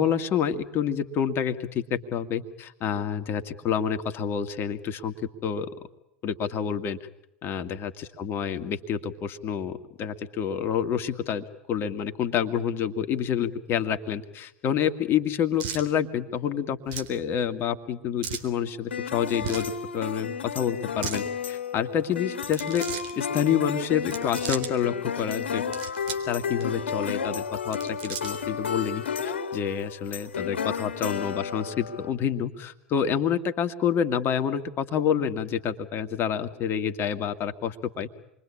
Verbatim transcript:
বলার সময় একটু নিজের টোনটাকে একটু ঠিক রাখতে হবে। আ দেখা যাচ্ছে খোলা মনে কথা বলছেন, একটু সংক্ষিপ্ত করে কথা বলবেন। আ দেখা যাচ্ছে সময়, ব্যক্তিগত প্রশ্ন, দেখা যাচ্ছে একটু র রসিকতা করলেন। মানে কোনটা গ্রহণযোগ্য এই বিষয়গুলো একটু খেয়াল রাখলেন। যখন আপনি এই বিষয়গুলো খেয়াল রাখবেন তখন কিন্তু আপনার সাথে অ্যা বা আপনি কিন্তু যেকোনো মানুষের সাথে খুব সহজেই যোগাযোগ করতে পারবেন, কথা বলতে পারবেন। আরেকটা জিনিস যে আসলে স্থানীয় মানুষের একটু আচরণটা লক্ষ্য করা যে তারা কিভাবে চলে, তাদের কথাবার্তা কিরকম আপনি তো বললেনই যে আসলে তাদের কথাবার্তা অন্য বা সংস্কৃতি তো ভিন্ন। তো এমন একটা কাজ করবেন না বা এমন একটা কথা বলবেন না যেটাতে দেখা যাচ্ছে তারা হচ্ছে রেগে যায় বা তারা কষ্ট পায়।